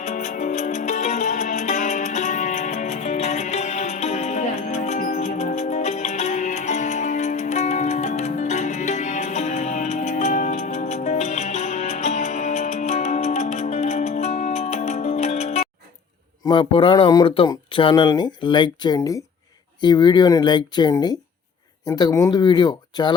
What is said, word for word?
మా పురాణ అమృతం ఛానల్ని లైక్ చేయండి, ఈ వీడియోని లైక్ చేయండి. ఇంతకుముందు వీడియో చాలా